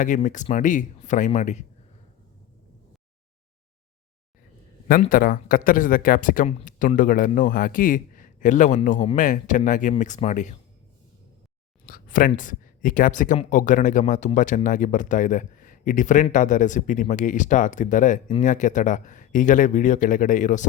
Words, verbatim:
ಹಾಗೆ ಮಿಕ್ಸ್ ಮಾಡಿ ಫ್ರೈ ಮಾಡಿ. ನಂತರ ಕತ್ತರಿಸಿದ ಕ್ಯಾಪ್ಸಿಕಮ್ ತುಂಡುಗಳನ್ನು ಹಾಕಿ ಎಲ್ಲವನ್ನು ಒಮ್ಮೆ ಚೆನ್ನಾಗಿ ಮಿಕ್ಸ್ ಮಾಡಿ. ಫ್ರೆಂಡ್ಸ್, ಈ ಕ್ಯಾಪ್ಸಿಕಮ್ ಒಗ್ಗರಣೆ ಘಮ ತುಂಬ ಚೆನ್ನಾಗಿ ಬರ್ತಾ ಇದೆ. ಈ ಡಿಫ್ರೆಂಟ್ ಆದ ರೆಸಿಪಿ ನಿಮಗೆ ಇಷ್ಟ ಆಗ್ತಿದ್ದರೆ ಇನ್ಯಾಕೆ ತಡ, ಈಗಲೇ ವಿಡಿಯೋ ಕೆಳಗಡೆ ಇರೋ